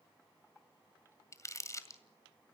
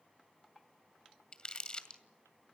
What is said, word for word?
(no speech)